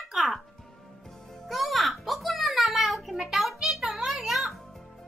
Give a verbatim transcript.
か。今日は僕の名前を決めてほしいと思うよ。